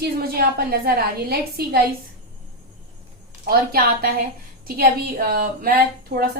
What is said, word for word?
चीज मुझे यहाँ पर नजर आ रही है। लेट्स सी गाइस और क्या आता है। ठीक है, अभी आ, मैं थोड़ा सा